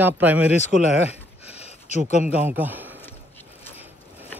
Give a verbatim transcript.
यहाँ primary school है चूकम गांव का।